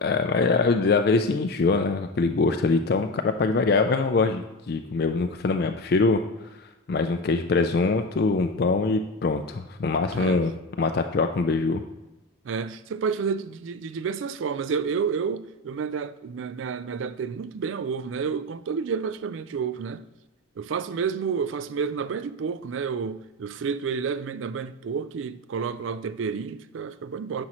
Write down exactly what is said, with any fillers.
É, mas é, às vezes enjoa, né? Aquele gosto ali. Então, o cara pode variar. Eu não gosto de comer no café da manhã. Eu prefiro mais um queijo e presunto, um pão e pronto. No máximo, É. um- uma tapioca, um beiju. É, você pode fazer de, de- de diversas formas. Eu, eu, eu, eu me, adap- me, me- me adaptei muito bem ao ovo, né? Eu como todo dia praticamente ovo, né? Eu faço mesmo, eu faço mesmo na banha de porco, né? Eu, eu frito ele levemente na banha de porco e coloco lá o temperinho, fica, fica bom de bola.